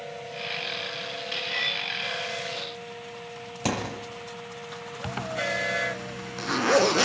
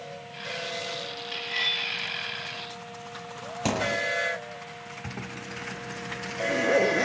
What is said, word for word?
(no speech)